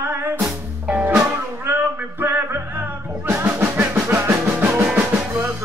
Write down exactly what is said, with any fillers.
Don't around me, baby.